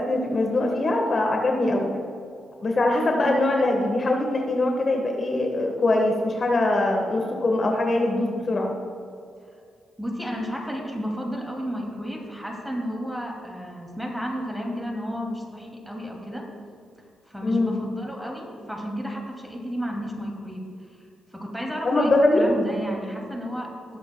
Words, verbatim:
مزنوقه فيها فعجبني قوي. بس على حسب بقى النوع اللي هتجيبيه، حاولي تنقي نوع كده يبقى ايه كويس، مش حاجه نص كم او حاجه يعني تبوظ بسرعه. بصي انا مش عارفه ليه مش بفضل قوي الميكرويف، حاسه ان هو آه، سمعت عنه كلام كده ان هو مش صحي قوي او كده، فمش مم. بفضله قوي، فعشان كده حتى في شقتي دي ما عنديش مايكرويف، فكنت عايزه اعرف هما رايك في الكلام جربي ده، يعني حاسه ان هو